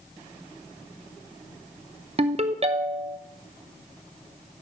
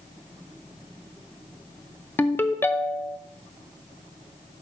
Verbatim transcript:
(no speech)